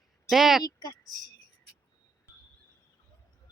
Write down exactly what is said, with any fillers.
দেখ